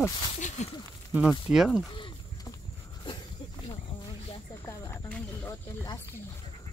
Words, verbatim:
Not yan. No, ya se acaba ng elote last night.